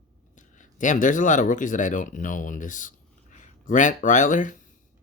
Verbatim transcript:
Damn, there's a lot of rookies that I don't know in this. Grant Ryler.